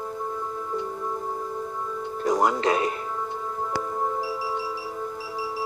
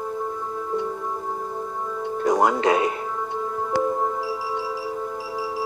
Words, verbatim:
Till one day,